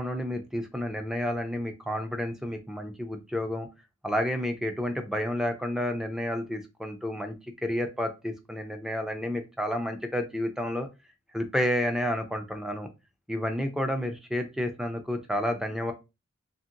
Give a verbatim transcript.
నుండి మీరు తీసుకున్న నిర్ణయాలన్నీ మీకు కాన్ఫిడెన్స్, మీకు మంచి ఉద్యోగం, అలాగే మీకు ఎటువంటి భయం లేకుండా నిర్ణయాలు తీసుకుంటూ, మంచి కెరియర్ పాత్ తీసుకునే నిర్ణయాలన్నీ మీకు చాలా మంచిగా జీవితంలో హెల్ప్ అయ్యాయనే అనుకుంటున్నాను. ఇవన్నీ కూడా మీరు షేర్ చేసినందుకు చాలా ధన్యవాదాలు.